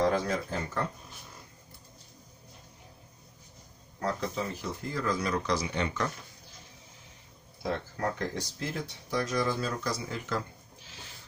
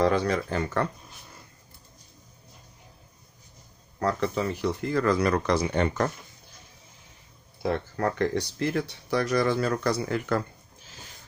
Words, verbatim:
размер М-ка. Марка Tommy Hilfiger, размер указан М-ка. Так, марка Esprit, также размер указан Л-ка.